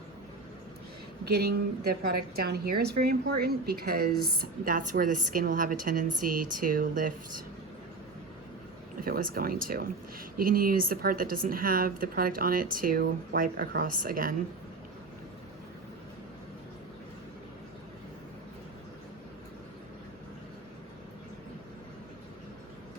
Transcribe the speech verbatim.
Getting the product down here is very important because that's where the skin will have a tendency to lift if it was going to. You can use the part that doesn't have the product on it to wipe across again.